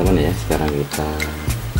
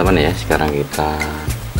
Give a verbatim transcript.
teman ya. Sekarang kita